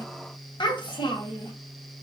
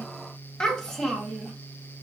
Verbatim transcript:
Axel.